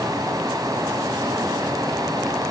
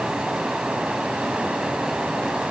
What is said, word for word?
(no speech)